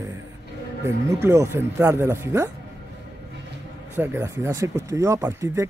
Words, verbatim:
del núcleo central de la ciudad. O sea que la ciudad se construyó a partir de